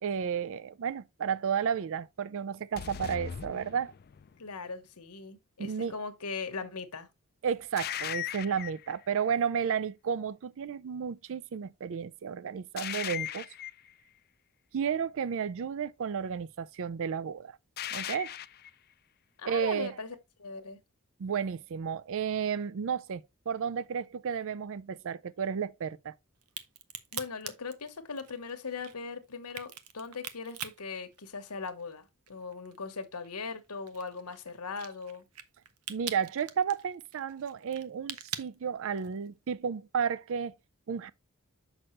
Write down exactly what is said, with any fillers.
eh, bueno, para toda la vida, porque uno se casa para eso, ¿verdad? Claro, sí. Esa es Mi, como que la meta. exacto, esa es la meta. Pero bueno, Melanie, como tú tienes muchísima experiencia organizando eventos, quiero que me ayudes con la organización de la boda, ¿ok? Ah, dale, me Eh, parece chévere. buenísimo. Em, no sé, ¿por dónde crees tú que debemos empezar? Que tú eres la experta. Bueno, lo, creo, pienso que lo primero sería ver primero dónde quieres tú que quizás sea la boda. O un concepto abierto o algo más cerrado. Mira, yo estaba pensando en un sitio al tipo un parque, un